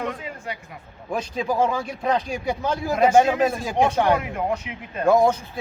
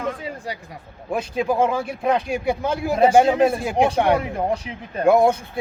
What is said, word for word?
O'sha tepa qorg'on kelib, prashka yeb ketmadi, yo'lda baliq-baliq yeb ketdi. Osh yeb ketadi. Yo, osh